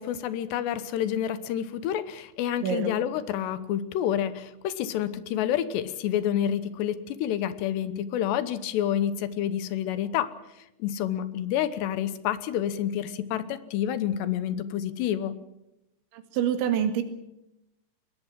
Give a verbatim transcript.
responsabilità verso le generazioni future e anche il Vero. dialogo tra culture. Questi sono tutti valori che si vedono in riti collettivi legati a eventi ecologici o iniziative di solidarietà. Insomma, l'idea è creare spazi dove sentirsi parte attiva di un cambiamento positivo. Assolutamente.